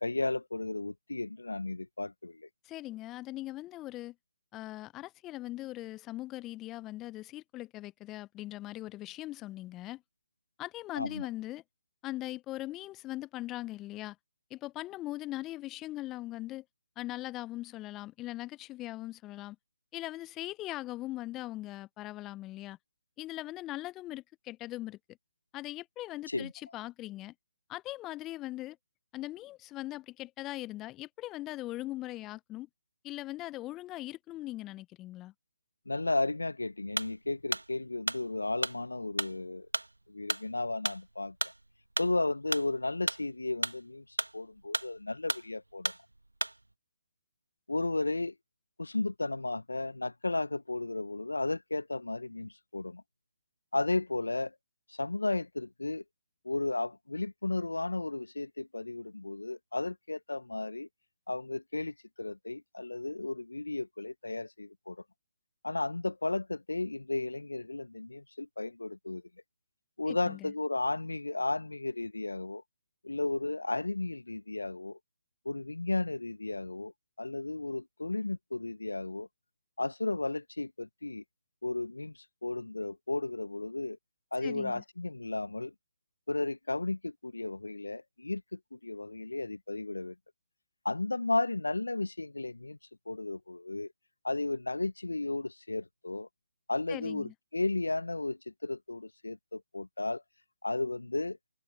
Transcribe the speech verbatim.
கையாளப்படுகிற உத்தி என்று நான் இதை பார்க்கவில்லை. சரிங்க. அத நீங்க வந்து ஒரு அ அரசியல வந்து ஒரு சமூக ரீதியா வந்து அது சீர்குலைக்க வைக்குது அப்படின்ற மாரி ஒரு விஷயம் சொன்னீங்க. அதே மாதிரி ஆமா. வந்து அந்த இப்போ ஒரு மீம்ஸ் வந்து பண்றாங்க இல்லையா? இப்போ பண்ணும்போது நெறைய விஷயங்கள்ல அவங்க வந்து அ நல்லதாவும் சொல்லலாம். இல்ல நகைச்சுவையாவும் சொல்லலாம். இல்ல வந்து செய்தியாகவும் வந்து அவங்க பரவலாம் இல்லையா? இதுல வந்து நல்லதும் இருக்கு, கெட்டதும் இருக்கு. அத எப்படி வந்து பிரிச்சு நிச்சயமா. பார்க்குறீங்க? அதே மாதிரியே வந்து அந்த மீம்ஸ் வந்து அப்படி கெட்டதா இருந்தா, எப்படி வந்து அத ஒழுங்குமுறை ஆக்கணும்? இல்ல வந்து அது ஒழுங்கா இருக்கணும்னு நீங்க நெனைக்கிறீங்களா? நல்லா அருமையா கேட்டீங்க. நீங்க கேட்கிற கேள்வி வந்து ஒரு ஆழமான ஒரு வி வினாவா நான் அத பார்க்கிறேன். பொதுவா வந்து ஒரு நல்ல செய்திய வந்து மீம்ஸ் போடும்போது, அது நல்லபடியா போடணும். ஒருவரை குசும்புத்தனமாக, நக்கலாக போடுகிற பொழுது, அதற்கேத்த மாரி மீம்ஸ் போடணும். அதேபோல சமுதாயத்திற்கு ஒரு அவ் விழிப்புணர்வான ஒரு விஷயத்தை பதிவிடும்போது, அதற்கேத்தா மாரி அவங்க கேலி சித்திரத்தை அல்லது ஒரு வீடியோக்களை தயார் செய்து போடணும். ஆனா, அந்த பழக்கத்தை இன்றைய இளைஞர்கள் இந்த மீம்ஸில் பயன்படுத்துவதில்லை. சரிங்க. உதாரணத்துக்கு ஒரு ஆன்மீக ஆன்மீக ரீதியாகவோ, இல்ல ஒரு அறிவியல் ரீதியாகவோ, ஒரு விஞ்ஞான ரீதியாகவோ, அல்லது ஒரு தொழில்நுட்ப ரீதியாகவோ, அசுர வளர்ச்சியை பற்றி ஒரு மீம்ஸ் போடுங்கிற போடுகிற பொழுது, அது ஒரு சரிங்க. அசிங்கம் இல்லாமல், பிறரை கவனிக்கக்கூடிய வகையில, ஈர்க்கக்கூடிய வகையிலே அதை பதிவிட வேண்டும். அந்த மாரி நல்ல விஷயங்களை மீம்ஸ் போடுகிற பொழுது, அதை ஒரு நகைச்சுவையோடு சேர்த்தோ, அல்லது ஒரு சரிங்க. கேலியான ஒரு சித்திரத்தோடு சேர்த்து போட்டால், அது வந்து